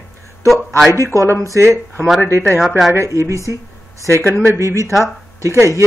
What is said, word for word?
तो ID column से हमारा डेटा यहाँ पे आ गया एबीसी, सेकंड में बीबी था, ठीक है, ये